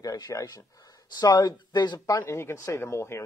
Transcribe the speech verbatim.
negotiation. So there's a bunch, and you can see them all here.